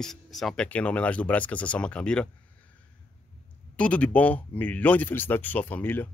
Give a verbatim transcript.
Essa é uma pequena homenagem do Brás Canção Macambira. Tudo de bom, milhões de felicidade com sua família.